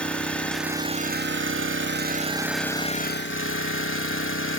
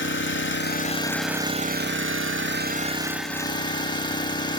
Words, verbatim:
(no speech)